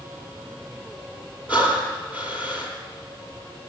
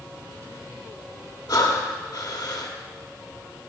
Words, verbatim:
(no speech)